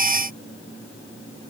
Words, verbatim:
(no speech)